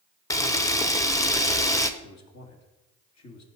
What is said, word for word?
It was quiet. She was